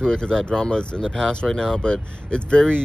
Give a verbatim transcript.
to it because that drama's in the past right now, but it's very